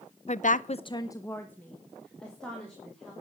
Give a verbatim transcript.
Her back was turned towards me. Astonishment held